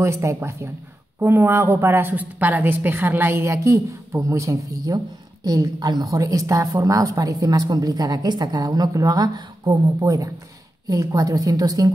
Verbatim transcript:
esta ecuación. ¿Cómo hago para, para despejar la y de aquí? Pues muy sencillo. El, a lo mejor esta forma os parece más complicada que esta, cada uno que lo haga como pueda. El cuatrocientos cincuenta